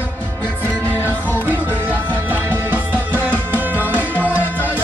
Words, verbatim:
(no speech)